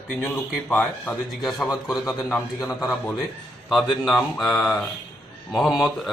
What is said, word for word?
তিনজন লোককেই পায়, তাদের জিজ্ঞাসাবাদ করে তাদের নাম ঠিকানা তারা বলে। তাদের নাম মোহাম্মদ